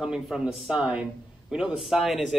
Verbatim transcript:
coming from the sine. We know the sine is